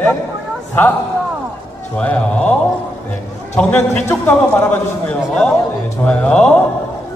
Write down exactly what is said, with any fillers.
사. 좋아요. 네. 정면 뒤쪽도 한번 바라봐 주시고요. 네, 좋아요.